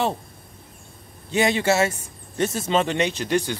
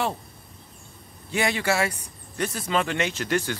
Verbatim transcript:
Oh, yeah, you guys, this is Mother Nature. This is